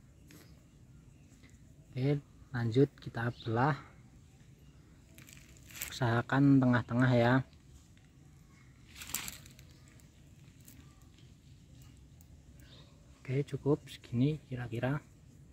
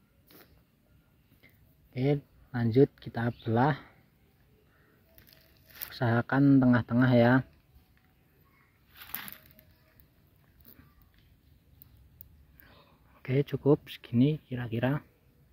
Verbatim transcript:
Oke, lanjut kita belah. Usahakan tengah-tengah ya. Oke, cukup segini kira-kira.